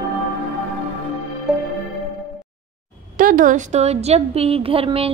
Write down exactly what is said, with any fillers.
तो दोस्तों, जब भी घर में